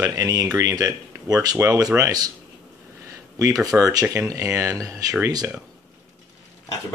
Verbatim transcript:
but any ingredient that works well with rice. We prefer chicken and chorizo. After